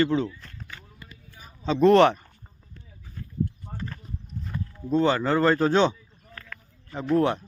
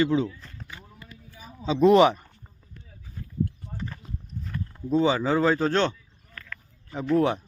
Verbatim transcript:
પીપળું, આ ગુવાર ગુવાર નરવાઈ તો જો આ ગુવાર